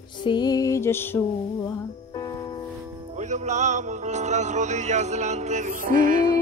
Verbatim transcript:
Sí, Yeshua. Hoy doblamos nuestras rodillas delante de usted. Sí.